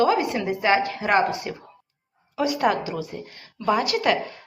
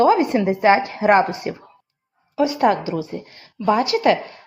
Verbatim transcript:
сто вісімдесят градусів. Ось так, друзі. Бачите,